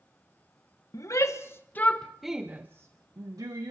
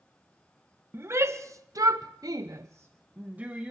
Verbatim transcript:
Mister Penis, do you